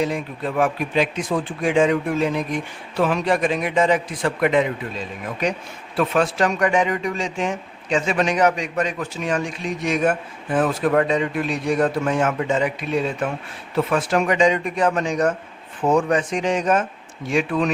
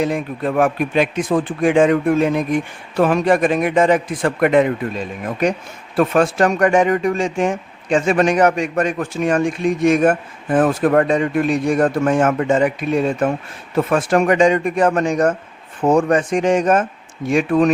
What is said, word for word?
लें, क्योंकि अब आपकी प्रैक्टिस हो चुकी है डेरिवेटिव लेने की, तो हम क्या करेंगे डायरेक्ट ही सबका डेरिवेटिव ले लेंगे। ओके, तो फर्स्ट टर्म का डेरिवेटिव लेते हैं। कैसे बनेगा आप एक बार एक क्वेश्चन यहाँ लिख लीजिएगा, उसके बाद डेरिवेटिव लीजिएगा। तो मैं यहाँ पे डायरेक्ट ही ले लेता हूँ। तो फर्स्ट टर्म का डेरिवेटिव क्या बनेगा, फोर वैसे ही रहेगा, ये टू